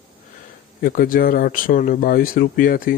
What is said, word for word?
એક હજાર આઠસો ને બાવીસ રૂપિયાથી